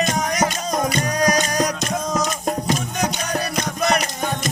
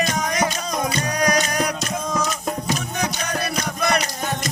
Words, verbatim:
(no speech)